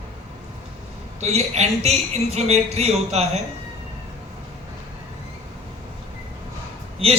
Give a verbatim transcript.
तो ये anti inflammatory होता है। ये